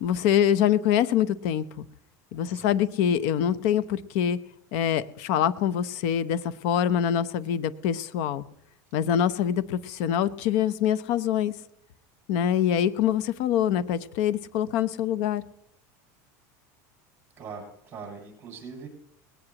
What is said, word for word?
Você já me conhece há muito tempo e você sabe que eu não tenho por que, eh, falar com você dessa forma na nossa vida pessoal, mas na nossa vida profissional eu tive as minhas razões, né. E aí, como você falou, né, pede para ele se colocar no seu lugar. Claro, claro. Inclusive